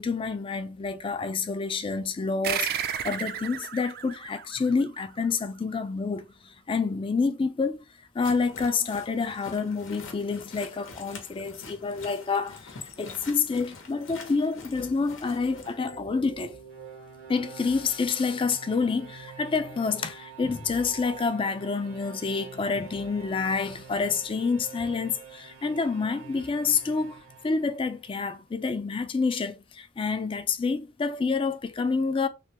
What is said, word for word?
to my mind like uh, isolations, loss, or the things that could actually happen something or more. And many people uh, like uh, started a horror movie feelings like a confidence even like a existed, but the fear does not arrive at a all the time. It creeps, it's like a slowly at a first. It's just like a background music or a dim light or a strange silence, and the mind begins to fill with a gap with the imagination, and that's way the fear of becoming a